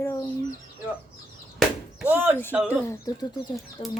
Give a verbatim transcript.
Pero... Oh, tuh tuh tuh tuh tuh.